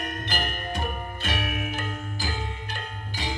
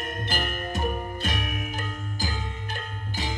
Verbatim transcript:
(no speech)